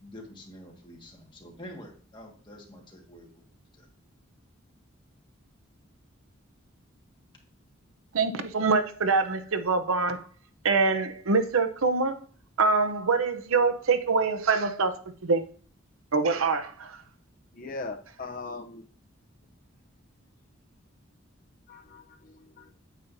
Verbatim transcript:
different scenario for each time. So anyway, I'll, that's my takeaway for today. Thank you so much for that, Mister Vauban. And Mister Akuma, um, what is your takeaway and final thoughts for today? Or what are? Yeah. Um,